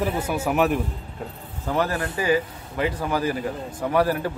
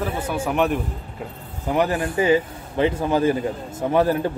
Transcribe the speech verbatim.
సమాధి ఉంది ఇక్కడ. సమాధి అని అంటే బయట సమాధి అని కాదు, సమాధి అని అంటే